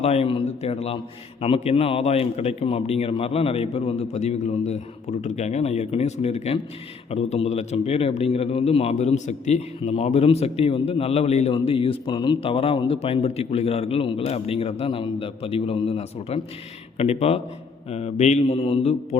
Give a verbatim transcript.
ஆதாயம் வந்து தேடலாம், நமக்கு என்ன ஆதாயம் கிடைக்கும் அப்படிங்கிற மாதிரிலாம் நிறைய பேர் வந்து பதிவுகள் வந்து போட்டுட்ருக்காங்க. நான் ஏற்கனவே சொல்லியிருக்கேன், அறுபத்தொம்பது லட்சம் பேர் அப்படிங்கிறது வந்து மாபெரும் சக்தி. அந்த மாபெரும் சக்தியை வந்து நல்ல வழியில் வந்து யூஸ் பண்ணணும், தவறாக வந்து பயன்படுத்தி கொள்கிறார்கள் உங்களை அப்படிங்கிறது தான் நான் இந்த பதிவில் வந்து நான் சொல்கிறேன். கண்டிப்பாக பெயில் மனு வந்து